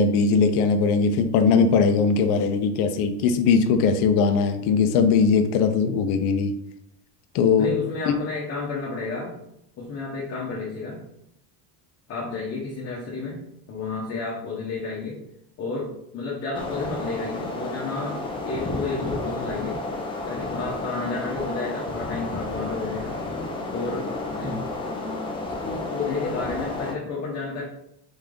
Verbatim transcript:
बीज लेके आने पड़ेंगे, फिर पढ़ना भी पड़ेगा उनके बारे में कि कैसे किस बीज को कैसे उगाना है, क्योंकि सब बीज एक तरह से उगेंगे नहीं। तो भाई उसमें आपको ना एक काम करना पड़ेगा। उसमें आप एक काम कर लीजिएगा। आप जाइए किसी नर्सरी में, वहां से आप पौधे लेकर आइए। और मतलब ज़्यादा पौधे मत लेकर आइए, रोजाना एक दो एक दो पौधे लाइए, ताकि आपका आना जाना भी हो जाएगा, थोड़ा टाइम आपका हो जाएगा। और उस पौधे के बारे में पहले प्रॉपर जानकारी